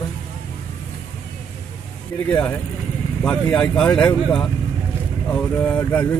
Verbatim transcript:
गिर गया है, बाकी आई कार्ड है उनका और ड्राइविंग